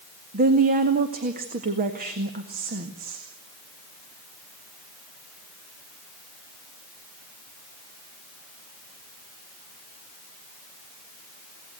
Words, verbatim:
then the animal takes the direction of sense.